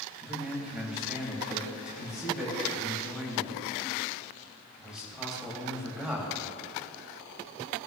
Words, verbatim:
Every man can understand it, but to conceive it and enjoy it is possible only for God.